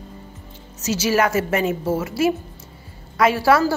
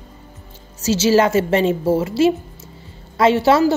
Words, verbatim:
Sigillate bene i bordi, aiutando